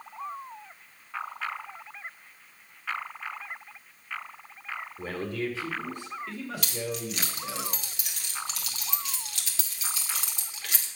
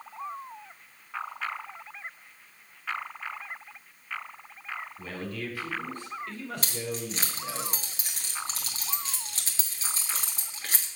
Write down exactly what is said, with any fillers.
Well, dear pupils, if you must go, you must go.